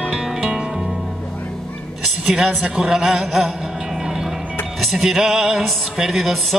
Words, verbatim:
Te sentirás acorralada, te sentirás perdido solo.